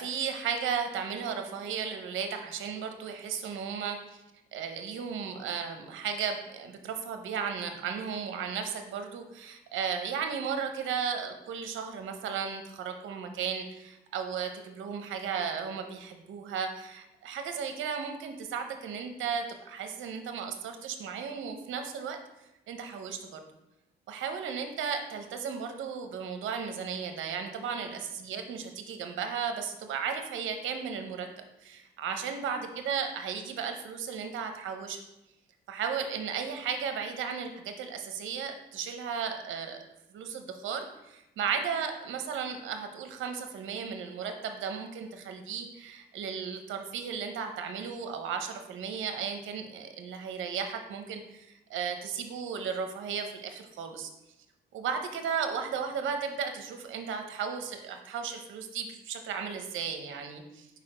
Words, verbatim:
في حاجة تعملها رفاهية للولاد عشان برضه يحسّوا إن هُم آآ ليهم آآ حاجة بترفّه بيها عن عنهم وعن نَفْسك برضه. آآ يعني مرّة كده كل شهر مثلًا تخرّجهم مكان أو تجيب لهم حاجة هُم بيحبوها، حاجة زي كده ممكن تساعدك إن أنت تبقى حاسس إن أنت ما قصّرتش معاهم وفي نَفْس الوقت أنت حوّشت برضه. وحاول إن أنت تلتزم برضه بموضوع الميزانية ده، يعني طبعًا الأساسيات مش هتيجي جنبها، بس تبقى عارف هي كام من المُرتّب، عشان بعد كده هييجي بقى الفلوس اللي أنت هتحوّشها. فحاول إن أي حاجة بعيدة عن الحاجات الأساسية تشيلها آآ في فلوس الادخار، ما عدا مثلًا هتقول خمسة في المية من المُرتّب ده ممكن تخلّيه للترفيه اللي أنت هتعمله أو عشرة في المية أيًا كان اللي هيريّحك ممكن آآ تسيبه للرفاهية في الآخر خالص. وبعد كده واحدة، واحدة بقى تبدأ تشوف أنت هتحوّس هتحوّش الفلوس دي بشكل عامل إزاي، يعني